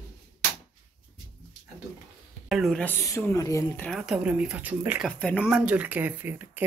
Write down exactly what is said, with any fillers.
Allora sono rientrata, ora mi faccio un bel caffè, non mangio il kefir, che